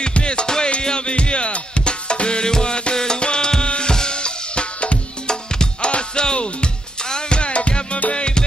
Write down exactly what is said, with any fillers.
this way over here. thirty-one, thirty-one. Also, all right, got my main